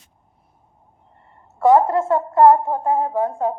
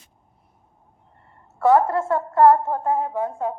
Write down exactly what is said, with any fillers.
गोत्र शब्द का अर्थ होता है वंश और